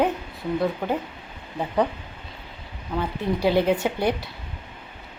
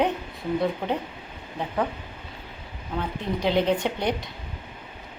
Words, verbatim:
সুন্দর করে দেখো আমার তিনটে লেগেছে প্লেট।